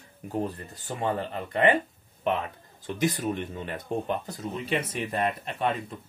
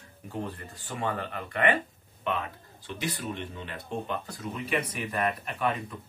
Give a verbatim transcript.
goes with the smaller alkyl part. So this rule is known as Pope-Pappus rule. We can say that according to